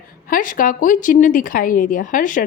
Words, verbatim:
हर्ष का कोई चिन्ह दिखाई नहीं दिया। हर्ष